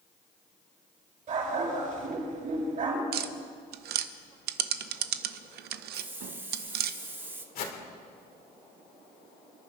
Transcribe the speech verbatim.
(no speech)